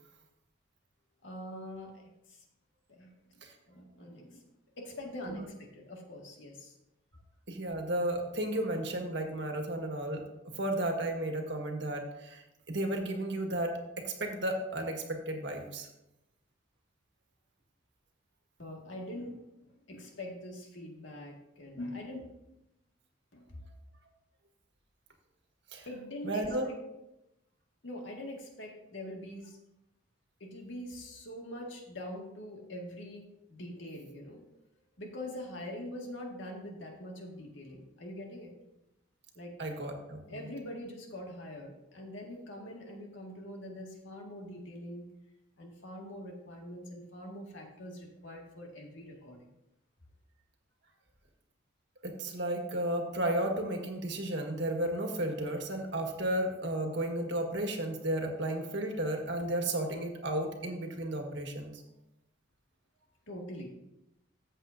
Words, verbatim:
Uh, expect unex- expect the unexpected, of course. Yes. Yeah, the thing you mentioned, like marathon and all, for that I made a comment that they were giving you that expect the unexpected vibes. Uh, I didn't expect this feedback, and I didn't. I didn't expect. Marathon, No, I didn't expect there will be. s- It'll be so much down to every detail, you know, because the hiring was not done with that much of detailing. Are you getting it? Like I got your point. everybody just got hired, and then you come in and you come to know that there's far more detailing and far more requirements and far more factors required for every recording. It's like uh, prior to making decision, there were no filters, and after uh, going into operations, they are applying filter and they are sorting it out in between the operations. Totally.